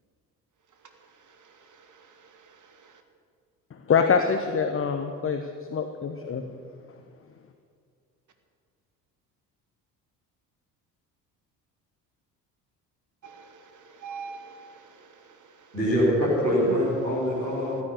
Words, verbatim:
Broadcast station that um plays Smoke Cube Show. Did you ever play all the all